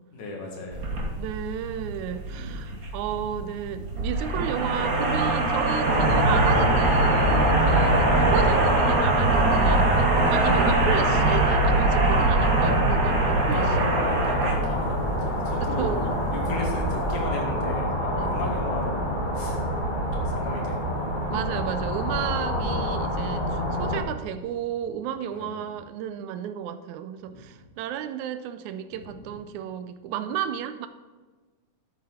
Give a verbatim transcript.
네, 맞아요. 네. 어 네. 뮤지컬 영화 보면 저는 기대를 안 하는데 그 누가 줬는지 잘 아니면 홈플래시? 아 뮤지컬은 아닌가요? 그거 홈플래시. 저도 그쵸? 뉴클래스 듣기만 했는데 아, 네. 음악이 뭐 생각이 돼요. 맞아요, 맞아요. 음악이 이제 소재가 되고 음악 영화는 맞는 것 같아요. 그래서 라라랜드 좀 재밌게 봤던 기억이 있고 맘마미아?